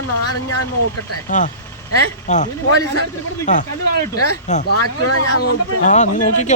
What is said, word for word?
ഞാൻ നോക്കട്ടെ ഏഹ് പോലീസ് ബാക്കിയുള്ള ഞാൻ നോക്കി